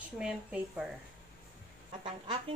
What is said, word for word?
parchment paper. At ang aking